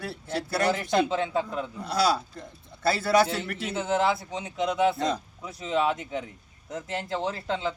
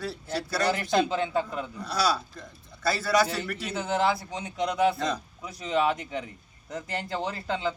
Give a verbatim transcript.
शेतकऱ्यांपर्यंत तक्रार देऊ. हा काही जर असेल मीटिंग जर असे कोणी करत असेल कृषी अधिकारी तर त्यांच्या वरिष्ठांना